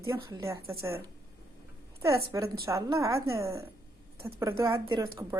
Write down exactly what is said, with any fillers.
نخليها حتى حتى تبرد ان شاء الله. عاد تتبردوا عاد ديروا تكبوا